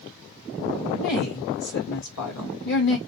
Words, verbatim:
"Nay," said Miss Bottle, "your name